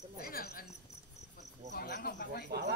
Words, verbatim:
Đấy là còn lắng không?